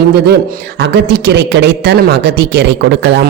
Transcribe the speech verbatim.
அகத்திக்கீரை கிடைத்தால் நம்ம அகத்திக்கீரை கொடுக்கலாம்.